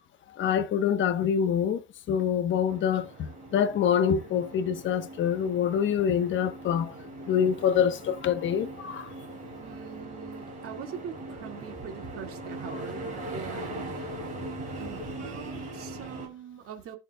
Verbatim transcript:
I couldn't agree more. So about the that morning coffee disaster, what do you end up uh, doing for the rest of the day? Mm, I was a bit grumpy for the first hour. Then I wrote some of the